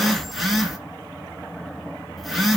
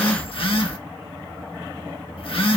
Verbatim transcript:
(no speech)